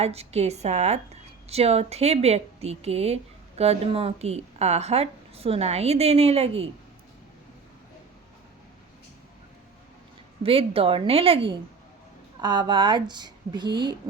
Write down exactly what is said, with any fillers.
आज के साथ चौथे व्यक्ति के कदमों की आहट सुनाई देने लगी। वे दौड़ने लगी। आवाज़ भी